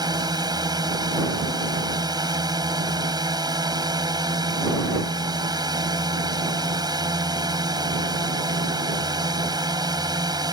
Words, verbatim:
(no speech)